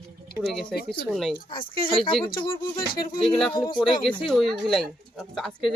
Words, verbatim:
পড়ে গেছে, কিছু নেই। আজকে যে কাপড় চোপড় গুলো সেরকম যেগুলো এখন পড়ে গেছে ওইগুলাই আজকে